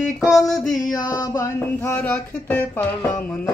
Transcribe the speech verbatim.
Call দিয়া বান্ধা রাখতে পারলাম না।